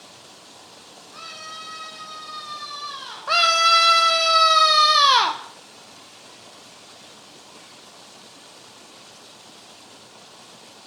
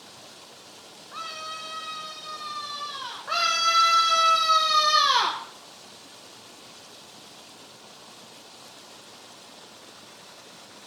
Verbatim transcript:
(no speech)